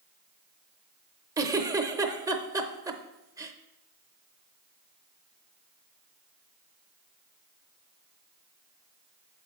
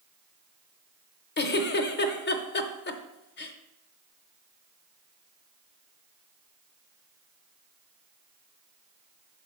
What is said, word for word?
(no speech)